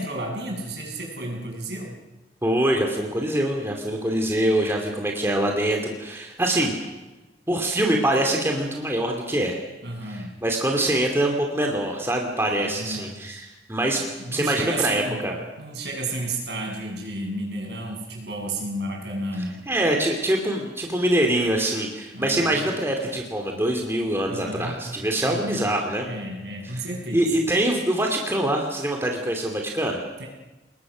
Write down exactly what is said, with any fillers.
isolamento? Você, você foi no Coliseu? Foi, já fui no Coliseu, já fui no Coliseu, já vi como é que é lá dentro. Assim, por filme parece que é muito maior do que é. Uhum. Mas quando você entra é um pouco menor, sabe? Parece assim. Mas você Não imagina chega a pra ser, época. não chega a ser um estádio de Mineirão, futebol assim, Maracanã. É, ti- tipo, tipo um mineirinho, assim. Mas você imagina pra época de Roma, dois mil anos atrás. Devia ser algo bizarro, né? É, é, com certeza. E, e tem o Vaticano lá. Você tem vontade de conhecer o Vaticano? Tem.